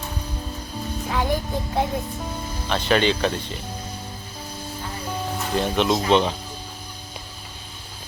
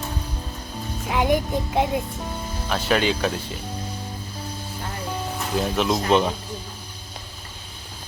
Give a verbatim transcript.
शाळेत एकादशी, आषाढी एकादशी आहे. यांचा लुक बघा.